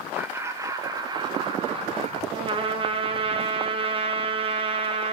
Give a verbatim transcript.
(no speech)